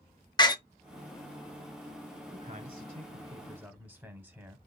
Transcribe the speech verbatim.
Kindest to take the papers out of Miss Fanny's hair.